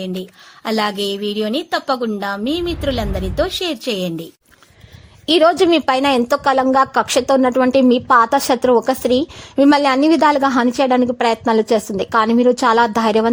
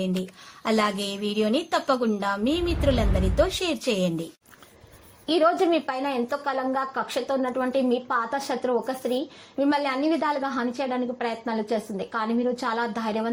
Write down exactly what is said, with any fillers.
చేయండి. అలాగే వీడియోని తప్పకుండా మీ మిత్రులందరితో షేర్ చేయండి. ఈ రోజు మీ పైన ఎంతో కాలంగా కక్షతో ఉన్నటువంటి మీ పాత శత్రువు ఒక స్త్రీ మిమ్మల్ని అన్ని విధాలుగా హాని చేయడానికి ప్రయత్నాలు చేస్తుంది. కానీ మీరు చాలా ధైర్యవంతులు.